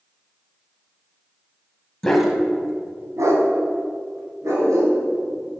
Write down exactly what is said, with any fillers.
(no speech)